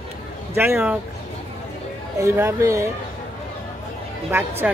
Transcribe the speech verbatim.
যাই হোক এইভাবে বাচ্চা